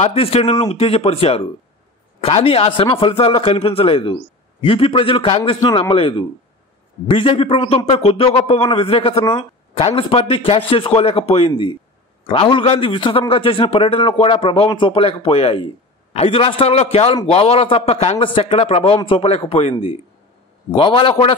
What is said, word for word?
Party శ్రేణులను ఉత్తేజపరిచారు. కానీ ఆ శ్రమ ఫలితాల్లో కనిపించలేదు. యూపీ ప్రజలు కాంగ్రెస్ ను నమ్మలేదు. బీజేపీ ప్రభుత్వంపై కొద్దో గొప్ప ఉన్న వ్యతిరేకతను కాంగ్రెస్ పార్టీ క్యాష్ చేసుకోలేకపోయింది. రాహుల్ గాంధీ విస్తృతంగా చేసిన పర్యటనలు కూడా ప్రభావం చూపలేకపోయాయి. ఐదు రాష్ట్రాల్లో కేవలం గోవాలో తప్ప కాంగ్రెస్ ఎక్కడా ప్రభావం చూపలేకపోయింది. గోవాలో కూడా